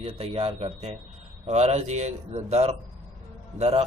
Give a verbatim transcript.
तैयार करते हैं। गरज ये दर दरख्त